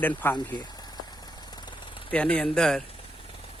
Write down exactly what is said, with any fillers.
Garden farm છે. તેની અંદર